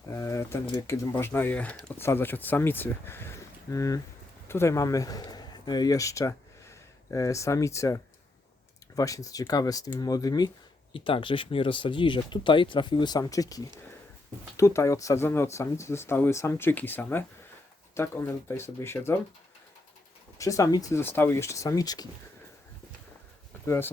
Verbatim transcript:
ten wiek, kiedy można je odsadzać od samicy. Tutaj mamy jeszcze samice, właśnie co ciekawe, z tymi młodymi. I tak, żeśmy je rozsadzili, że tutaj trafiły samczyki. Tutaj odsadzone od samicy zostały samczyki same. Tak one tutaj sobie siedzą. Przy samicy zostały jeszcze samiczki, które są